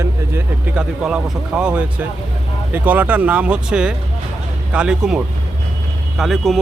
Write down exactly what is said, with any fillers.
এই যে একটি কাদির কলা অবশ্য খাওয়া হয়েছে। এই কলাটার নাম হচ্ছে কালী কুমড়। কালী কুমড়